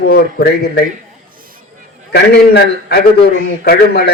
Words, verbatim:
குறைவில்லை. கண்ணின்னல் அகுதொரும் கழுமல